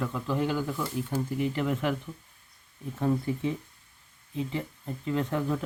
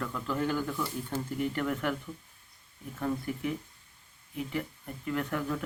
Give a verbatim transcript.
কত হয়ে গেল দেখো, এখান থেকে এইটা ব্যাসার্ধ, এখান থেকে এইটা হচ্ছে ব্যাসার্ধটা,